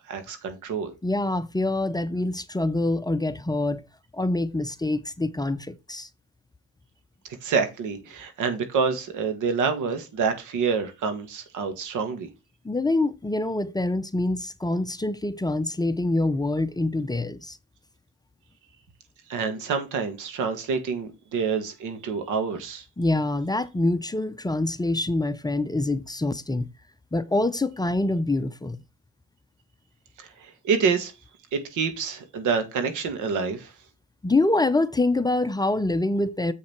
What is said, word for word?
Hacks control. Yeah, fear that we'll struggle or get hurt or make mistakes they can't fix. Exactly. And because uh, they love us, that fear comes out strongly. Living, you know, with parents means constantly translating your world into theirs. And sometimes translating theirs into ours. Yeah, that mutual translation, my friend, is exhausting, but also kind of beautiful. It is, it keeps the connection alive. Do you ever think about how living with parents